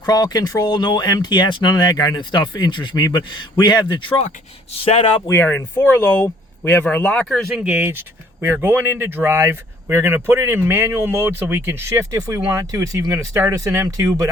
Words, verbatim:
crawl control, no M T S, none of that kind of stuff interests me. But we have the truck set up. We are in four low. We have our lockers engaged. We are going into drive. We are going to put it in manual mode so we can shift if we want to. It's even going to start us in M two, but